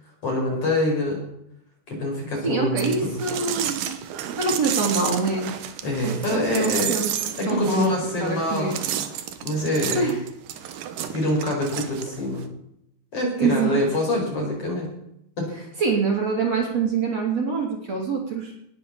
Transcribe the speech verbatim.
ou na manteiga, que é para não ficar tão... Sim, ok, isso... Eu não comi tão mal, não é? É, é, é, é que continua a ser mal, mas é... Tira um bocado a culpa de cima. É tirar leve aos olhos, basicamente. Sim, na verdade é mais para nos enganarmos a nós do que aos outros.